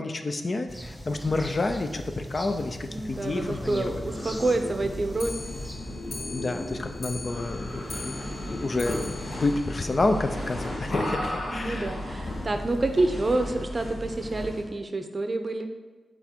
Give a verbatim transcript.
нечего снять, потому что мы ржали, что-то прикалывались, какие-то да, идеи фонтанировали. Успокоиться, войти в роль. Да, то есть как-то надо было уже быть профессионалом в конце концов. Ну да. Так, ну какие еще штаты посещали, какие еще истории были?